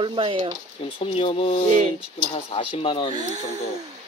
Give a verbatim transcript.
얼마예요? 지금 솜념은 예. 지금 한 사십만 원 정도.